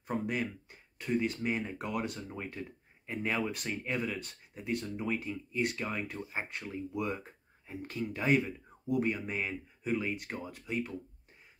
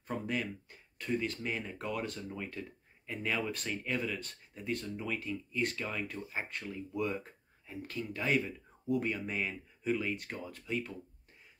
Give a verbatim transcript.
from them to this man that God has anointed. And now we've seen evidence that this anointing is going to actually work. And King David will be a man who leads God's people.